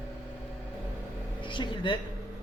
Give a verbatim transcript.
Şu şekilde